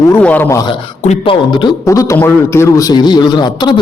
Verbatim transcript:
ஒரு வாரமாக குறிப்பா வந்துட்டு பொது தமிழ் தேர்வு செய்து எழுதின அத்தனை